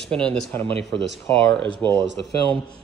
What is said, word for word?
spending this kind of money for this car as well as the film.